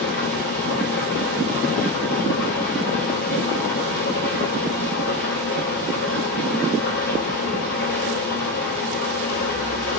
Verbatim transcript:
(no speech)